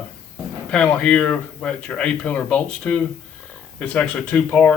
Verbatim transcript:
panel here that your A-pillar bolts to. It's actually two parts.